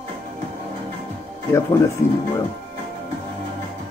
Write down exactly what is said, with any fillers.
Et après on a fini, voilà.